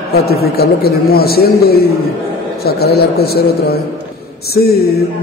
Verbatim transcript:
ratificar lo que venimos haciendo y sacar el arco en cero otra vez. Sí.